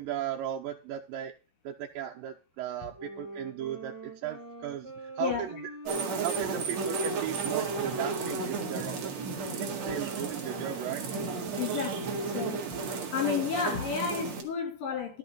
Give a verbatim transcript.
the robot that the that the cat that the people can do that itself, because how Yeah. can how can the people can be more productive if the robot is still doing the job, right? Exactly. So, I mean, yeah, A I is good for like